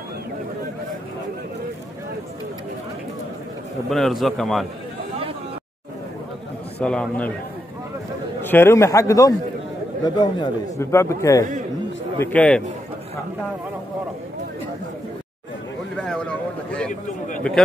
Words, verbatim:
ربنا يرزقك يا معلم. الصلاة على النبي. شاريهم يا حاج دول؟ ببيعهم يا ريس. بتباع بكام؟ بكام؟ قول لي بقى ولا اقول لك ايه؟ بكام؟